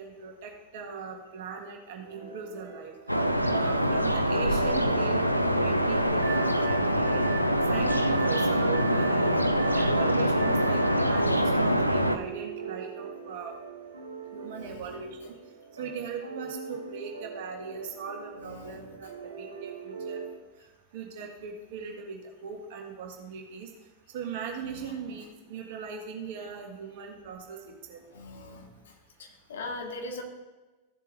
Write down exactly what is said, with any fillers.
and protect the planet and improves our life. Uh, from the ancient grave painting to the modern day, scientific resolve uh, evaluations like imagination has been guided light of uh, human evolution. So it helps us to break the barriers, solve the problems, and build a future future fit- filled with hope and possibilities. So imagination means neutralizing a human process itself. Uh, there is